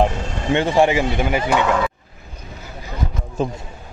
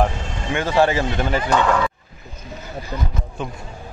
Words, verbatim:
मेरे तो सारे गंदे थे, मैंने इसलिए नहीं पहने। तो